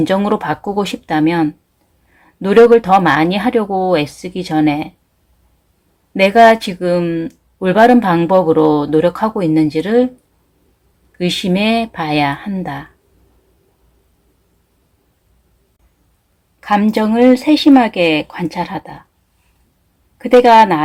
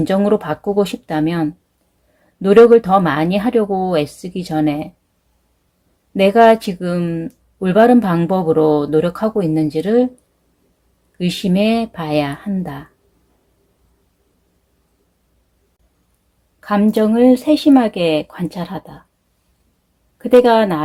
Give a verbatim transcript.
감정으로 바꾸고 싶다면 노력을 더 많이 하려고 애쓰기 전에 내가 지금 올바른 방법으로 노력하고 있는지를 의심해 봐야 한다. 감정을 세심하게 관찰하다. 그대가 나